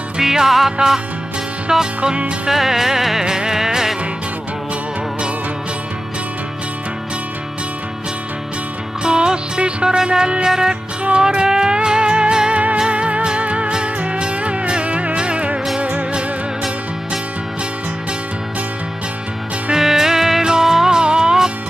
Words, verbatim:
Beata, so contento, costi sornelli e recore,